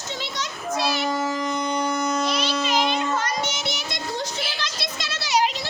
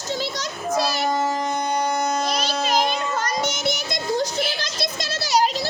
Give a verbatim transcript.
দুষ্টুমি করছে। এই ট্রেনের হর্ন দিয়ে দিয়েছে, দুষ্টুমি করছিস কেন তো? এবার কিন্তু